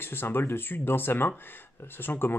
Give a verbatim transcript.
ce symbole dessus dans sa main, euh, sachant que comme